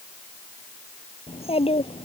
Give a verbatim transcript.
Aduh.